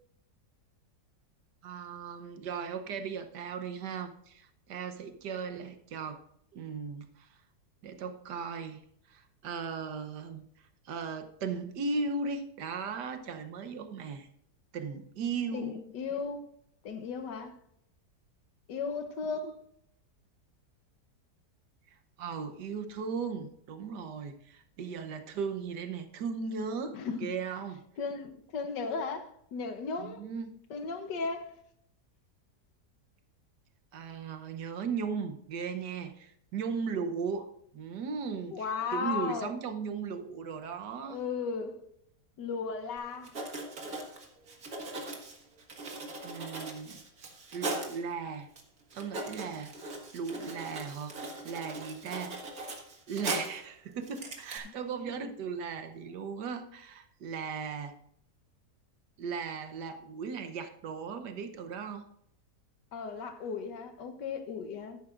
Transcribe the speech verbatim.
Ờ, rồi ok, bây giờ tao đi ha. Tao sẽ chơi là trò, ừm, để tao coi. Ờ, ờ, tình yêu đi đó, trời mới vô mà. Tình yêu. Tình yêu. Tình yêu hả? Yêu thương. Ờ, yêu thương đúng rồi. Bây giờ là thương gì đây nè, thương nhớ, ghê không? Thương thương nhớ hả? Nhớ nhung. Ừm, Từ nhung kia. à, nhớ nhung ghê nha. Nhung lụa. Ừm, kiểu người sống Wow. trong nhung lụa rồi đó. Ừ. Lùa la. Ừm, lụa là, tao nghĩ là lụa là hả? Là gì ta? Là tao không nhớ được từ là gì luôn á. Là là là ủi là giặt đồ á, mày biết từ đó không? Ờ là ủi hả? Ok, ủi hả?